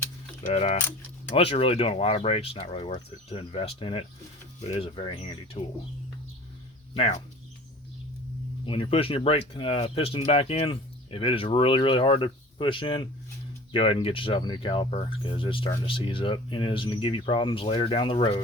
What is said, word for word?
But uh, unless you're really doing a lot of brakes, it's not really worth it to invest in it. But it is a very handy tool. Now, when you're pushing your brake uh, piston back in, if it is really, really hard to push in, go ahead and get yourself a new caliper, because it's starting to seize up and it is going to give you problems later down the road.